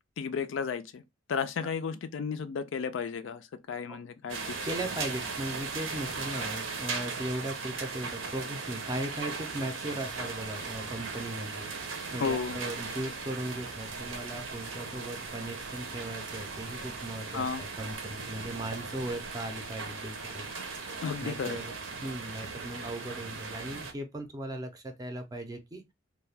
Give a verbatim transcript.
T ब्रेकला जायचे. तर अशा काही गोष्टी त्यांनी सुद्धा केल्या पाहिजे का? असं काय म्हणजे काय टिप्स? केल्या पाहिजेत. म्हणजे तेच म्हटलं ना, अ, तेवढ्या पुरतं तेवढं प्रोफेशनल. काही-काही खूप मॅच्युअर असतात बघा अ, कंपनीमध्ये. हो, म्हणजे असं चूज करून घेतात. तुम्हाला कोणत्यासोबत कनेक्शन ठेवायचं आहे, तेही खूप महत्त्वाचं हां, आहे कंपनीत. म्हणजे माणसं ओळखता आली पाहिजेत बेसिकली. अगदी खरं. नाहीतर हं, नाहीतर मग अवघड होऊन जाईल आणि हे पण तुम्हाला लक्षात यायला पाहिजे, की